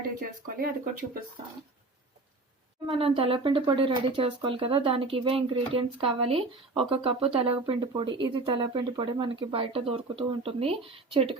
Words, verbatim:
Ready చేసుకోవాలి, అది కూడా చూపిస్తాను. మనం తెల్లపిండి పొడి రెడీ చేసుకోవాలి కదా, దానికి ఇవే ఇంగ్రీడియంట్స్ కావాలి. ఒక కప్పు తెల్లపిండి పొడి, ఇది తెల్లపిండి పొడి మనకి బయట దొరుకుతూ ఉంటుంది. చిటిక